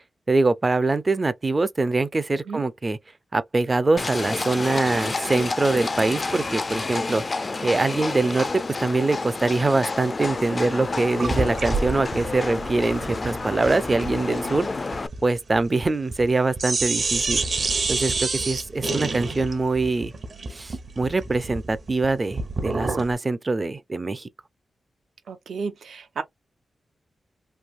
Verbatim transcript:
Te digo, para hablantes nativos tendrían que ser Ujú. como que apegados a la zona centro del país, porque, por ejemplo, eh, alguien del norte, pues, también le costaría bastante entender lo que dice la canción, o a qué se refieren ciertas palabras, y alguien del sur, pues, también sería bastante difícil. Entonces, creo que sí es es una canción muy muy representativa de de la zona centro de de México. Okey. Ah